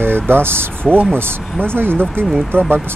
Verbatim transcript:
é, das formas, mas ainda tem muito trabalho para